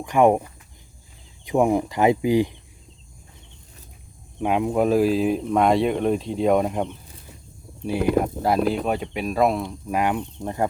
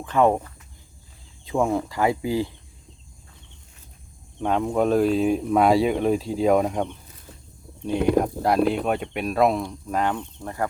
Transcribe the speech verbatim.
เข้าช่วงท้ายปีน้ำก็เลยมาเยอะเลยทีเดียวนะครับนี่ครับด้านนี้ก็จะเป็นร่องน้ำนะครับ